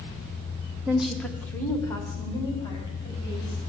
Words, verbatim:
Then she put three new costumes in the park at least.